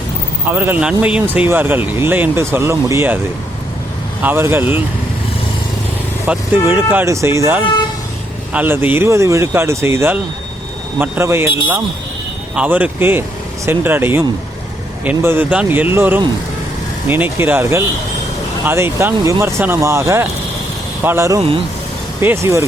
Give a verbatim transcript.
அவர்கள் நன்மையும் செய்வார்கள், இல்லை என்று சொல்ல முடியாது. அவர்கள் பத்து விழுக்காடு செய்தால் அல்லது இருபது விழுக்காடு செய்தால் மற்றவையெல்லாம் அவருக்கு சென்றடையும் என்பதுதான் எல்லோரும் நினைக்கிறார்கள். அதைத்தான் விமர்சனமாக பலரும் பேசி வருகிறார்கள்.